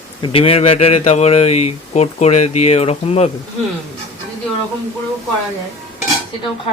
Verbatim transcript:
ডিমের ব্যাটারে তারপরে ওই কোট করে দিয়ে ওরকম ভাবে হুম যদি ওরকম করেও করা যায় সেটাও